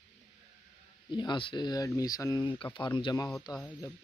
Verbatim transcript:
यहाँ से एडमिशन का फॉर्म जमा होता है। जब